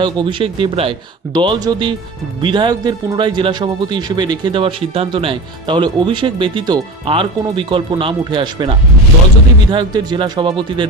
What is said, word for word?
অভিষেক দেবরায় দল যদি বিধায়কদের পুনরায় জেলা সভাপতি হিসেবে রেখে দেওয়ার সিদ্ধান্ত নেয় তাহলে অভিষেক ব্যতীত আর কোনো বিকল্প নাম উঠে আসবে না। দল যদি বিধায়কদের জেলা সভাপতিদের